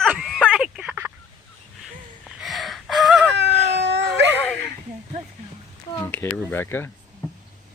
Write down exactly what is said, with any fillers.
Oh my god. Okay, Rebecca.